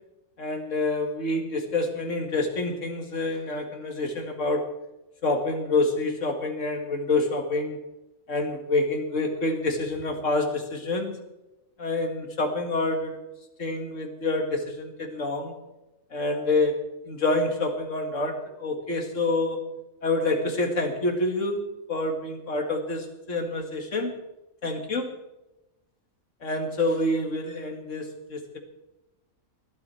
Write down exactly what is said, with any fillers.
and uh, we discussed many interesting things uh, in our conversation about shopping, grocery shopping, and window shopping, and making quick, quick decision or fast decisions uh, in shopping or staying with your decision till long and uh, enjoying shopping or not. Okay, so I would like to say thank you to you for being part of this conversation. Thank you. And so we will end this discussion.